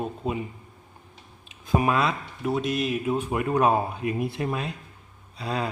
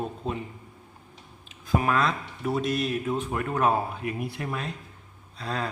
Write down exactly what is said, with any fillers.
คุณสมาร์ทดูดีดูสวยดูหล่ออย่างนี้ใช่ไหมอ่า